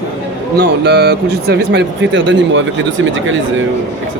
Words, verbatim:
Non, la conduite de service, mais les propriétaires d'animaux avec les dossiers médicalisés, et cetera.